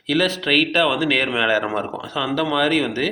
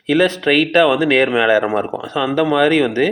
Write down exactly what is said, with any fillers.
இல்லை ஸ்ட்ரைட்டாக வந்து நேர் மேலே ஏற மாதிரி இருக்கும். ஸோ அந்த மாதிரி வந்து